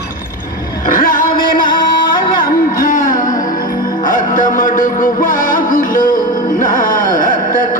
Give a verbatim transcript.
రావినారంభ అతమడుగు వాగులో నా